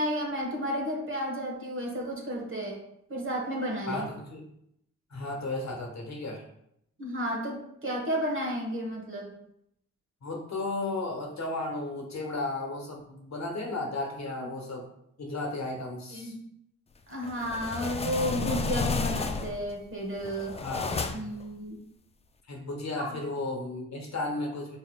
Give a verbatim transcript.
या मैं तुम्हारे घर पे आ जाती हूँ, ऐसा कुछ करते हैं, फिर साथ में बना हाँ लेंगे। तो हाँ तो ऐसा करते हैं, ठीक है। हाँ, तो क्या क्या बनाएंगे मतलब? वो तो चवाणू चिवड़ा वो सब बनाते हैं ना, जाठिया वो सब गुजराती आइटम्स। हाँ, और वो भुजिया भी बनाते हैं फिर। हाँ, हम्म, फिर भुजिया, फिर वो मिष्टान में कुछ